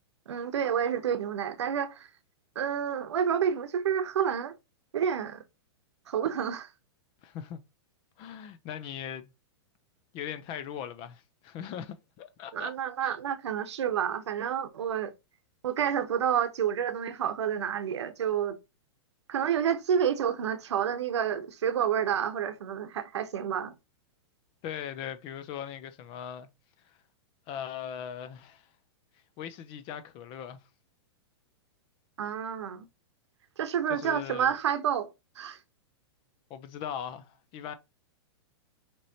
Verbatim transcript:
嗯，对，我也是兑牛奶，但是，嗯，我也不知道为什么，就是喝完有点头疼。那你有点太弱了吧？那那那那可能是吧，反正我我 get 不到酒这个东西好喝在哪里，就可能有些鸡尾酒可能调的那个水果味儿的啊或者什么的还还行吧。对对，比如说那个什么，呃，威士忌加可乐，啊，这是不就是叫什么 是 highball？我不知道啊，一般